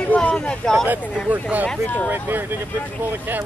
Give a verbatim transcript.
That's the worst kind of picture right there. Take a picture of the camera.